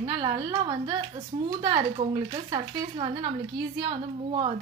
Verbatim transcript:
நல்லா வந்து ஸ்மூத்தா இருக்கு உங்களுக்கு சர்ஃபேஸ்ல வந்து நமக்கு ஈஸியா வந்து மூவ் ஆகுது